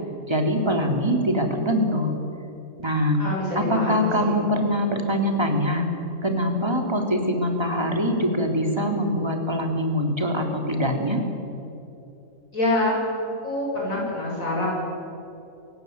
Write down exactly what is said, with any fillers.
jadi pelangi tidak terbentuk. Nah, Ah, bisa apakah dipahami sih. kamu pernah bertanya-tanya kenapa posisi matahari juga bisa membuat pelangi muncul atau tidaknya? Ya, aku pernah penasaran.